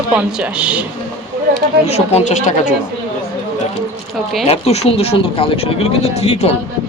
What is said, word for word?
পঞ্চাশ দুশো পঞ্চাশ টাকা জোড়া। ওকে, এত সুন্দর সুন্দর কালেকশন, এগুলো কিন্তু থ্রি টোন